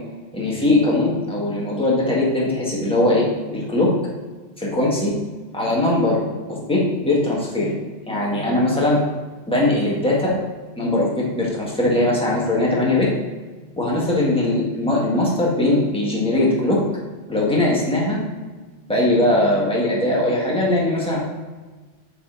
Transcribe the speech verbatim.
ان في قانون او الموضوع الداتا ريت ده بيتحسب اللي هو ايه الكلوك فريكوانسي على نمبر اوف بيت بير ترانسفير. يعني انا مثلا بنقل الداتا نمبر اوف بيت بير ترانسفير اللي هي مثلا هنفرض ان هي تمانية بت، وهنفرض ان الماستر بيجنريت كلوك، ولو جينا قسناها باي بقى باي اداه او اي حاجه هنلاقي مثلا